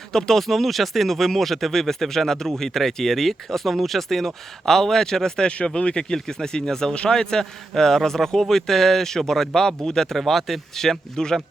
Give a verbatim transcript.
Тобто основну частину ви можете вивести вже на другий, третій рік, основну частину, але через те, що велика кількість насіння залишається, розраховуйте, що боротьба буде тривати ще дуже